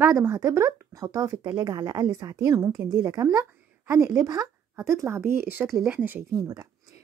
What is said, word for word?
بعد ما هتبرد نحطها في التلاجة على الاقل ساعتين وممكن ليله كامله، هنقلبها هتطلع بالشكل اللي احنا شايفينه ده.